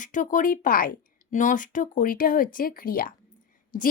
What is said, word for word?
নষ্ট করি পাই, নষ্ট করিটা হচ্ছে ক্রিয়া।